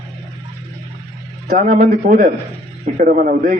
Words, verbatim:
చాలా మంది కోరారు ఇక్కడ మన ఉదయ్